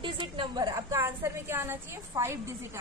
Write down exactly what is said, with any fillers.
digit number, आपका answer में क्या आना चाहिए, फाइव डिजिट